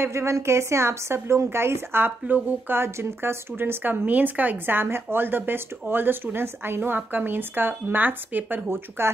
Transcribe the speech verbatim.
Everyone, कैसे हैं आप सब लोग। गाइज, आप लोगों का जिनका स्टूडेंट्स का मेंस का एग्जाम है, all the best to all the students. I know आपका मेंस का मैथ्स पेपर हो चुका